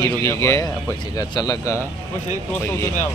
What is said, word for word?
이루기게 아버지가 잘라가